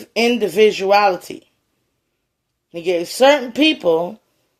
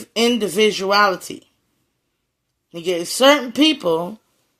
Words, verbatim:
individuality. You get certain people